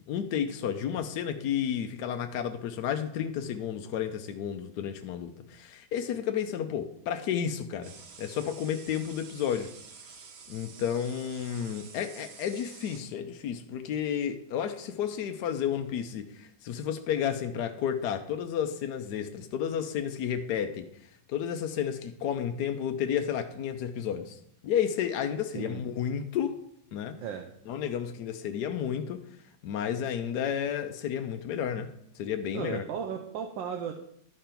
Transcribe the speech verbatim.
um take só de uma cena que fica lá na cara do personagem trinta segundos, quarenta segundos durante uma luta. Aí você fica pensando, pô, pra que isso, cara? É só pra comer tempo do episódio. Então, é, é, é difícil, é difícil, porque eu acho que se fosse fazer One Piece, se você fosse pegar assim pra cortar todas as cenas extras, todas as cenas que repetem, todas essas cenas que comem tempo, eu teria, sei lá, quinhentos episódios. E aí ainda seria muito, né? É. Não negamos que ainda seria muito, mas ainda é, seria muito melhor, né? Seria bem Não, melhor. É palpável.